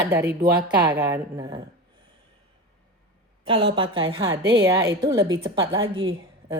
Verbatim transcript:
dari dua K kan. Nah, kalau pakai H D ya itu lebih cepat lagi.